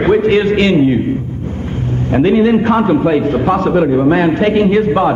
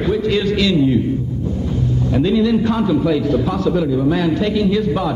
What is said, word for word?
which is in you. And then he then contemplates the possibility of a man taking his body